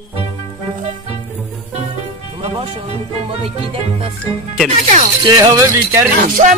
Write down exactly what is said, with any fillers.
তোমরা বসো, তোমরা কি দেখতেছো? কে হবে ভিখারি?